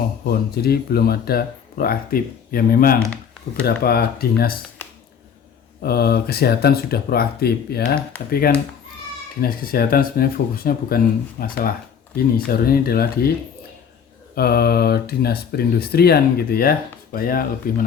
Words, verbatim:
mohon, jadi belum ada proaktif. Ya memang beberapa dinas e, kesehatan sudah proaktif ya, tapi kan dinas kesehatan sebenarnya fokusnya bukan masalah ini, seharusnya adalah di e, dinas perindustrian gitu ya, supaya lebih